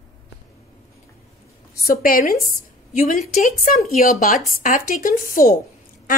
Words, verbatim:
So parents, you will take some earbuds. I have taken four.